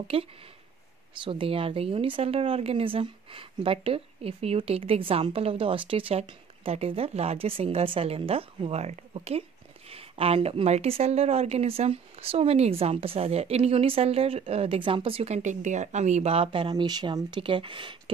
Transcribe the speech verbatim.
Okay, so they are the unicellular organism. But if you take the example of the ostrich egg, that is the largest single cell in the world. Okay, and multicellular organism, so many examples are there. In unicellular, uh, the examples you can take, they are amoeba, paramecium, okay,